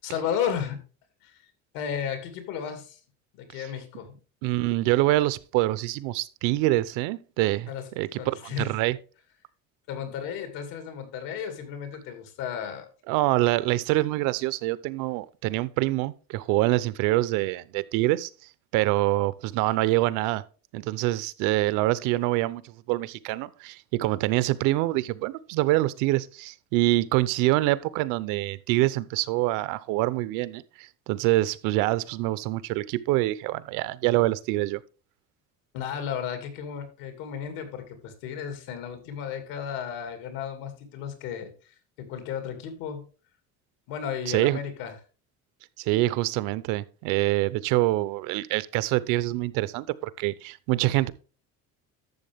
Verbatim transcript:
Salvador, eh, ¿a qué equipo le vas de aquí a México? Mm, yo le voy a los poderosísimos Tigres, ¿eh? De A las, a equipo de las Tigres Monterrey. de Monterrey. ¿Entonces eres de Monterrey o simplemente te gusta? Oh, la, la historia es muy graciosa. Yo tengo, tenía un primo que jugó en las inferiores de, de Tigres, pero pues no, no llegó a nada. Entonces, eh, la verdad es que yo no veía mucho fútbol mexicano y como tenía ese primo, dije, bueno, pues le voy a ir a los Tigres. Y coincidió en la época en donde Tigres empezó a, a jugar muy bien, ¿eh? Entonces, pues ya después me gustó mucho el equipo y dije, bueno, ya, ya le voy a los Tigres yo. Nada, la verdad que qué, mo- qué conveniente porque pues Tigres en la última década ha ganado más títulos que, que cualquier otro equipo. Bueno, y el Sí, América. sí, justamente. Eh, de hecho, el, el caso de Tigres es muy interesante porque mucha gente